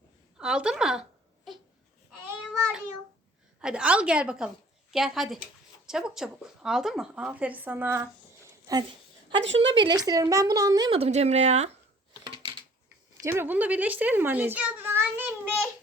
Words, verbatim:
Aldın mı? Hadi al gel bakalım. Gel hadi. Çabuk çabuk. Aldın mı? Aferin sana. Hadi. Hadi şunu da birleştirelim. Ben bunu anlayamadım Cemre ya. Cemre bunu da birleştirelim mi anneciğim?